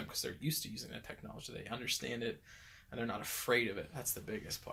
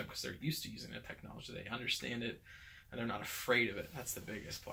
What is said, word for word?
because they're used to using the technology. They understand it, and they're not afraid of it. That's the biggest part.